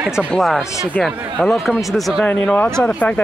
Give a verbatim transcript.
It's a blast. Again, I love coming to this event. You know, outside the fact that